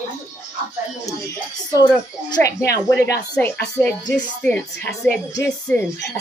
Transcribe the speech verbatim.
So to track down, what did I say? I said distance. I said distance. I